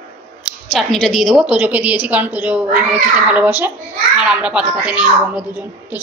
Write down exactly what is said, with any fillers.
চাটনিটা দিয়ে দেবো, তোজোকে দিয়েছি কারণ তোজো ওইভাবে খেতে ভালোবাসে, আর আমরা পাতে পাতে নিয়ে নেবো আমরা দুজন। তো